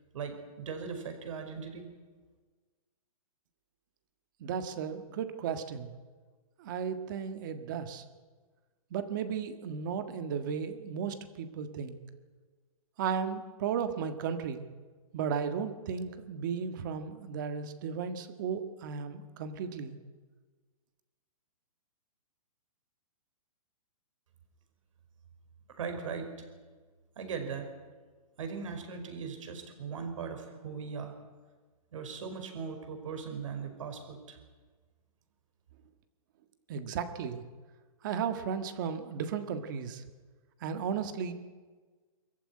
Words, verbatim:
Like, does it affect your identity? That's a good question. I think it does, but maybe not in the way most people think. I am proud of my country, but I don't think being from there is defines who I am completely. Right, right. I get that. I think nationality is just one part of who we are. There's so much more to a person than their passport. Exactly. I have friends from different countries, and honestly,